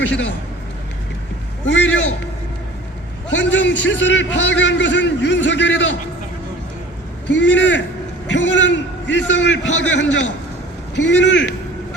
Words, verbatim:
것이다. 오히려 헌정 질서를 파괴한 것은 윤석열이다. 국민의 평온한 일상을 파괴한 자, 국민을